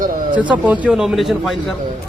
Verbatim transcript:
ਸਿਰਸਾ ਪਹੁੰਚੇ ਹੋ nomination file ਕਰ